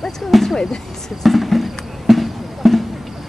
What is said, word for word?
Let's go this way.